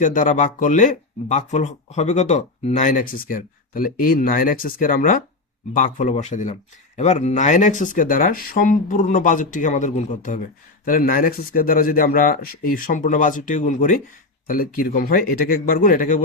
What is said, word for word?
দ্বারা ভাগ করলে ভাগফল হবে কত নাইন এক্স স্কোয়ার। তাহলে এই নাইন এক্স স্কোয়ার আমরা ভাগফল বসা দিলাম। এবার নাইন এক্স স্কোয়ার দ্বারা সম্পূর্ণ বাজকটিকে আমাদের গুণ করতে হবে। তাহলে নাইন এক্স স্কোয়ার দ্বারা যদি আমরা এই সম্পূর্ণ বাজকটিকে গুণ করি তাহলে কিরকম হয়, এটাকে একবার গুণ এটাকে